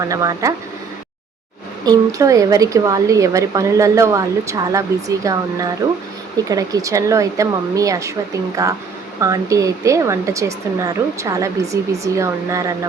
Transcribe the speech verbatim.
అన్నమాట. ఇంట్లో ఎవరికి వాళ్ళు ఎవరి పనులలో వాళ్ళు చాలా బిజీగా ఉన్నారు. ఇక్కడ కిచెన్లో అయితే మమ్మీ, అశ్వత్ ఇంకా ఆంటీ అయితే వంట చేస్తున్నారు. చాలా బిజీ బిజీగా ఉన్నారన్న